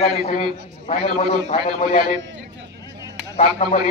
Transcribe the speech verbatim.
final मधून final मध्ये आले सात नंबर